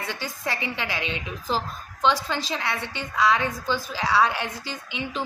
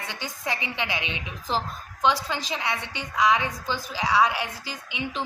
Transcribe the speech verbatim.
as it is, second का derivative. So first function as it is, r is equals to r as it is into